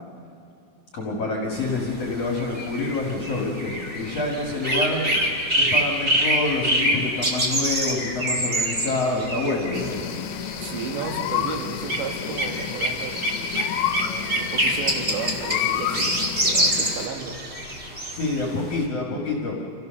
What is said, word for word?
como para que si él necesita que lo vaya a descubrir, vaya yo. Y ya en ese lugar se pagan mejor, los equipos están más nuevos, están más organizados, está bueno. Sí, no, súper bien, estás como mejorando posiciones de trabajo, estás escalando. Sí, de a poquito, de a poquito.